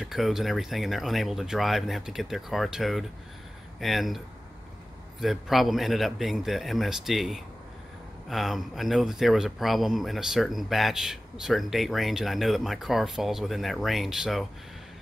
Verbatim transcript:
codes and everything, and they're unable to drive and they have to get their car towed. And the problem ended up being the M S D. Um, I know that there was a problem in a certain batch, certain date range, and I know that my car falls within that range. So